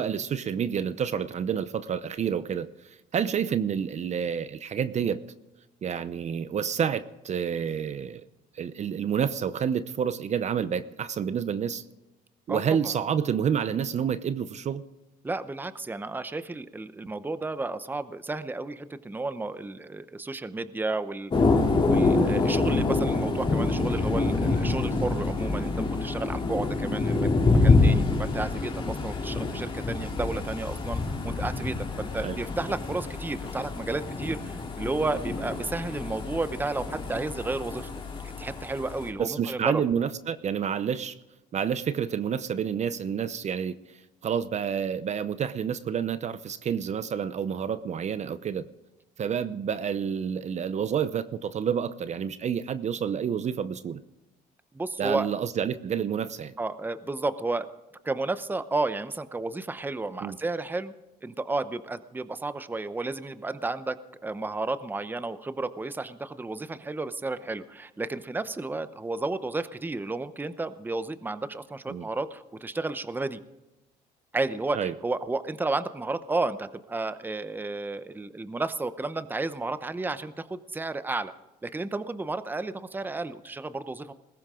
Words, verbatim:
السوشيال ميديا اللي انتشرت عندنا الفترة الأخيرة وكده، هل شايف إن ال ال الحاجات ديّة يعني وسّعت ال ال المنافسة وخلّت فرص إيجاد عمل بقت أحسن بالنسبة للناس؟ آه وهل طبعًا. صعّبت المهمة على الناس إن هم يتقبلوا في الشغل؟ لأ بالعكس، يعني أنا شايف ال ال الموضوع ده بقى صعب سهل أوي حتّة إن هو الم ال السوشيال ميديا وال وال الشغل اللي مثلًا الموضوع كمان الشغل اللي هو ال الشغل الحُر عمومًا، أنت ممكن تشتغل عن بُعد كمان من م مكان تاني، تبقى أنت قاعد في بيتك أصلًا وبتشتغل في شركة تانية في دولة تانية أصلًا وأنت قاعد في بيتك، فأنت أيوه. بيفتح لك فرص كتير، بيفتح لك مجالات كتير، اللي هو بيبقى مسهّل الموضوع بتاع لو حد عايز يغيّر وظيفته، دي حتّة حلوة أوي اللي هو بس ممكن مش معلّي يجرّب. المنافسة؟ يعني ما علاش ما علاش فكرة المنافسة بين الناس، الناس يعني خلاص بقى بقى متاح للناس كلّها إنها تعرف skills مثلًا أو مهارات معيّنة أو كده، فبقى بقى ال ال الوظايف بقت متطلبة أكتر، يعني مش أي حد يوصل لأي وظيفة بسهولة، بُص ده اللي هو قصدي عليه في مجال المنافسة يعني. آه، آآ بالضبط، هو كمنافسة آه، يعني مثلًا كوظيفة حلوة مع إمم. سعر حلو، أنت آه، بيبقى بيبقى صعبة شوية، هو لازم يبقى أنت عندك آآ مهارات معيّنة وخبرة كويسة عشان تاخد الوظيفة الحلوة بالسعر الحلو، لكن في نفس الوقت هو زوّد وظايف كتير، اللي هو ممكن أنت بوظيف ما عندكش أصلًا شوية إمم. مهارات وتشتغل الشغلانة دي. عادي، اللي هو أيوه. هو هو أنت لو عندك مهارات آه، أنت هتبقى آآ ال المنافسة والكلام ده أنت عايز مهارات عالية عشان تاخد سعر أعلى، لكن أنت ممكن بمهارات أقل تاخد سعر أقل وتشتغل برضه وظيفة